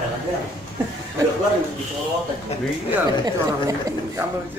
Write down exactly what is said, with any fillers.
Iya, orang kalau